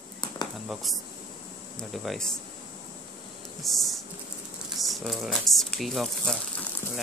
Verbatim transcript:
unbox the device. So let's peel off the